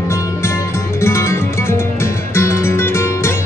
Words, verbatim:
(no speech)